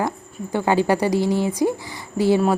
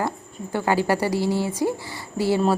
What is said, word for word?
তো কারি পাতা দিয়ে নিয়েছি, দিয়ে এর মধ্যে